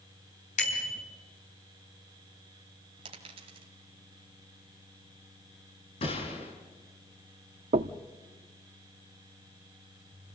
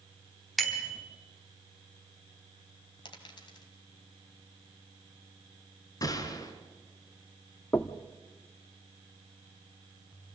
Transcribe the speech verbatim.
(no speech)